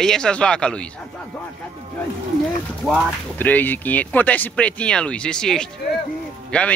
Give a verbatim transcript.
E essas vacas, Luiz? Essas vacas de três mil e quinhentos, quatro. três mil e quinhentos. Quanto é esse pretinho, Luiz? Esse extra? Já